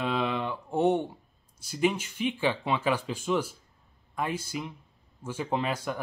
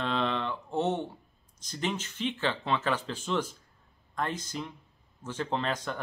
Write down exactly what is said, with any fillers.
uh, ou se identifica com aquelas pessoas, aí sim você começa a